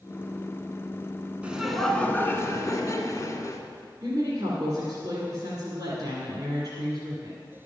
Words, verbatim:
Too many couples explain the sense of letdown that marriage brings with it.